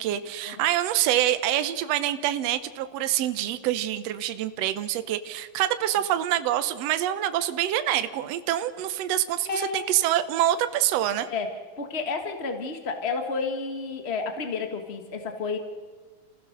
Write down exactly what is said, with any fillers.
Porque, ah, eu não sei. Aí a gente vai na internet e procura assim dicas de entrevista de emprego, não sei o quê. Cada pessoa fala um negócio, mas é um negócio bem genérico. Então, no fim das contas, você tem que ser uma outra pessoa, né? É, porque essa entrevista, ela foi. É, a primeira que eu fiz, essa foi